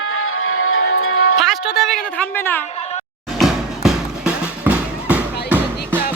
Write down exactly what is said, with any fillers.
First হতে হবে কিন্তু থামবে না।